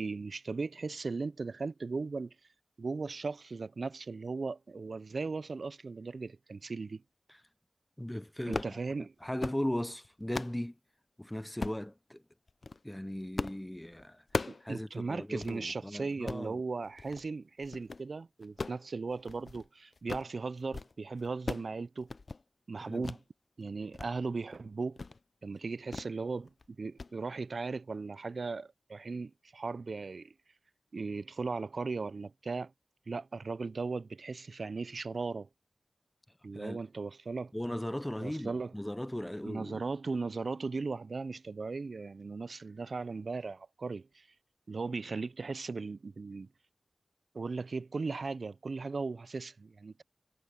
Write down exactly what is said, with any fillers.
مش طبيعي تحس اللي انت دخلت جوه ال... جوه الشخص ذات نفسه، اللي هو هو ازاي وصل اصلا لدرجة التمثيل دي. ب- في انت فاهم؟ حاجة فوق الوصف جدي، وفي نفس الوقت يعني حازم متمركز من تصرفاته. الشخصية، اللي اه هو حازم حازم كده، وفي نفس الوقت برضو بيعرف يهزر، بيحب يهزر مع عيلته، محبوب، حلو. يعني أهله بيحبوه. لما تيجي تحس اللي هو بي- راح يتعارك ولا حاجة، رايحين في حرب ي- يدخلوا على قرية ولا بتاع، لا الراجل دوت بتحس في عينيه في شرارة، اللي هو انت وصلك هو نظراته رهيبة، وصلك نظراته ر- و- نظراته نظراته دي لوحدها مش طبيعية، يعني الممثل ده فعلا بارع عبقري، اللي هو بيخليك تحس بال... بال... بقول لك ايه، بكل حاجة بكل حاجة هو حاسسها، يعني انت